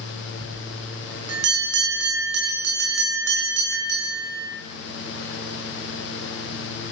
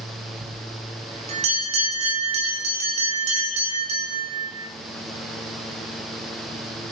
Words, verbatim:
(no speech)